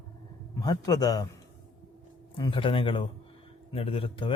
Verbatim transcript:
ಮಹತ್ವದ ಘಟನೆಗಳು ನಡೆದಿರುತ್ತವೆ.